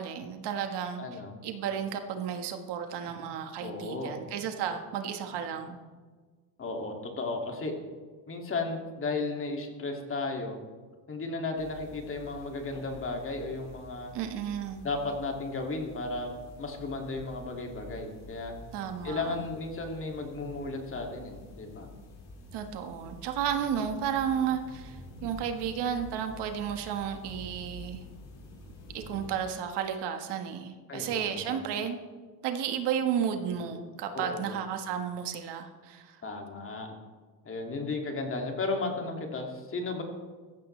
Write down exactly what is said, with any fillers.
Rin talagang Ano? iba rin kapag may suporta ng mga kaibigan Oo. kaysa sa mag-isa ka lang. Oo, totoo. Kasi minsan dahil nai-stress tayo, hindi na natin nakikita yung mga magagandang bagay o yung mga Mm. dapat nating gawin para mas gumanda yung mga bagay-bagay. Kaya Tama. kailangan minsan may magmumulat sa'tin, eh, 'di ba? Totoo. Tsaka ano 'no, parang yung kaibigan parang puwede mo siyang i ikumpara sa kalikasan, eh. Ay, Kasi totoo. siyempre nag-iiba yung mood mo kapag Oo. nakakasama mo sila. Tama. Ayun, yun din yung kagandahan niya. Pero matanong kita, sino ba